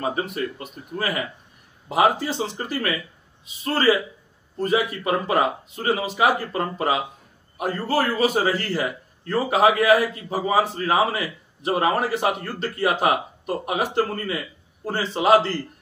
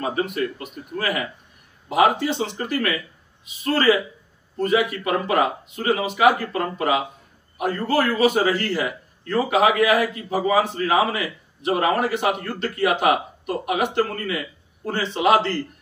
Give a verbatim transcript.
माध्यम से उपस्थित हुए हैं। भारतीय संस्कृति में सूर्य पूजा की परंपरा, सूर्य नमस्कार की परंपरा और युगों युगों से रही है। यूं कहा गया है कि भगवान श्री राम ने जब रावण के साथ युद्ध किया था तो अगस्त्य मुनि ने उन्हें सलाह दी